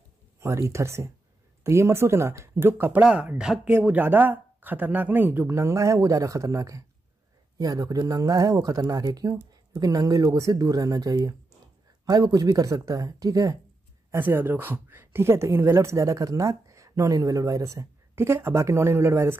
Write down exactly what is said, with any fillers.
और ईथर से। तो ये मत सोचना जो कपड़ा ढक के वो ज़्यादा खतरनाक नहीं, जो नंगा है वो ज़्यादा खतरनाक है। याद रखो जो नंगा है वो खतरनाक है। क्यों? क्योंकि नंगे लोगों से दूर रहना चाहिए भाई, वो कुछ भी कर सकता है। ठीक है, ऐसे याद रखो। ठीक है, तो इन्वेलप से ज़्यादा खतरनाक नॉन इन्वेलप वायरस है। ठीक है, अब बाकी नॉन इन्वेलप वायरस